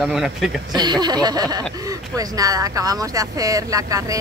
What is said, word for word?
Dame una explicación mejor. Pues nada, acabamos de hacer la carrera.